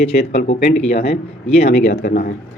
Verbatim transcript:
छेदफल को पेंट किया है, ये हमें ज्ञात करना है।